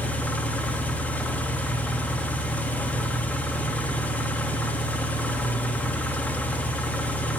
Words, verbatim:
(no speech)